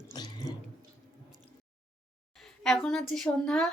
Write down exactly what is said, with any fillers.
এখন হচ্ছে সন্ধ্যা